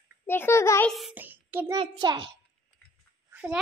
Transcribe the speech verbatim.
देखो गाइस कितना अच्छा है।